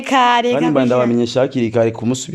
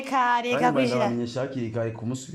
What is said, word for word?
kare kabisa ndabamenyesha hakiri kare kumusubiza